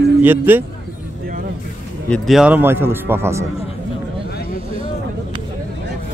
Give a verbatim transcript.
yedi? yedi yarım ay talış baxası.